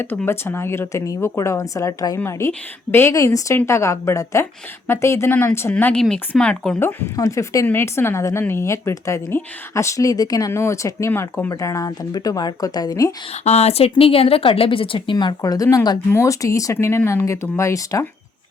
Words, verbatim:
ತುಂಬ ಚೆನ್ನಾಗಿರುತ್ತೆ. ನೀವು ಕೂಡ ಒಂದ್ಸಲ ಟ್ರೈ ಮಾಡಿ, ಬೇಗ ಇನ್ಸ್ಟೆಂಟಾಗಿ ಆಗಿಬಿಡತ್ತೆ. ಮತ್ತು ಇದನ್ನು ನಾನು ಚೆನ್ನಾಗಿ ಮಿಕ್ಸ್ ಮಾಡಿಕೊಂಡು ಒಂದು ಫಿಫ್ಟೀನ್ ಮಿನಿಟ್ಸ್ ನಾನು ಅದನ್ನು ನೆನೆಯಕ್ಕೆ ಬಿಡ್ತಾ ಇದ್ದೀನಿ. ಅಷ್ಟರಲ್ಲಿ ಇದಕ್ಕೆ ನಾನು ಚಟ್ನಿ ಮಾಡ್ಕೊಂಬಿಡೋಣ ಅಂತಂದ್ಬಿಟ್ಟು ಮಾಡ್ಕೊತಾ ಇದ್ದೀನಿ. ಚಟ್ನಿಗೆ ಅಂದರೆ ಕಡಲೆ ಬೀಜ ಚಟ್ನಿ ಮಾಡ್ಕೊಳ್ಳೋದು. ನಂಗೆ ಆಲ್ಮೋಸ್ಟ್ ಈ ಚಟ್ನಿನೇ ನನಗೆ ತುಂಬ ಇಷ್ಟ.